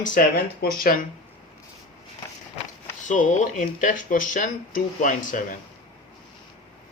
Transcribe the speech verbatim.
seventh question. So in text question two point seven,